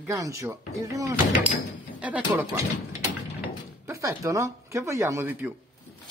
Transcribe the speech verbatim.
gancio il rimorchio ed eccolo qua. Perfetto, no? Che vogliamo di più?